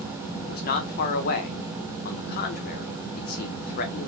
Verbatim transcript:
was not far away. On the contrary, it seemed threatening